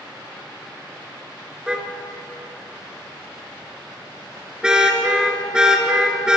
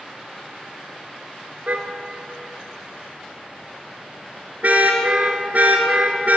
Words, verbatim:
(no speech)